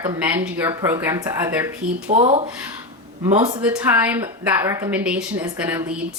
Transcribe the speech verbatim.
recommend your program to other people, most of the time that recommendation is going to lead